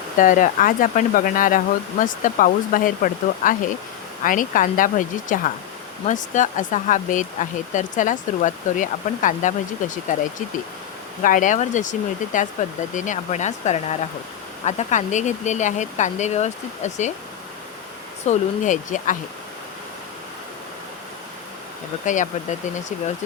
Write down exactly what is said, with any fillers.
तर आज आपण बघणार आहोत, मस्त पाऊस बाहेर पडतो आहे आणि कांदा भजी चहा, मस्त असा हा बेत आहे। तर चला सुरुवात करूया आपण कांदा भजी कशी करायची ती। गाड्यावर जशी मिळते त्याच पद्धतीने आपण आज करणार आहोत। आता कांदे घेतलेले आहेत, कांदे व्यवस्थित असे सोलून घ्यायचे आहे। हे बघा, या पद्धतीने असे व्यवस्थित